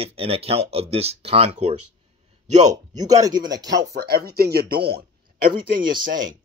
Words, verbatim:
an account of this concourse. Yo, you got to give an account for everything you're doing, everything you're saying.